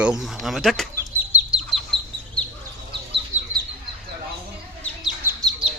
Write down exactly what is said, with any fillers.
Máme tak.